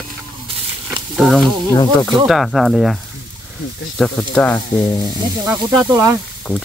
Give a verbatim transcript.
Tôi dùng dùng tôi khẩu trang sao đây à? Tôi khẩu trang thì. Khẩu trang tôi là.